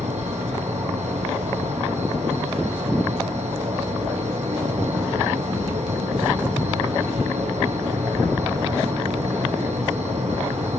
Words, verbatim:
(no speech)